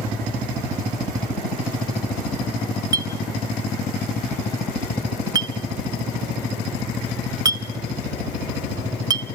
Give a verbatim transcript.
(no speech)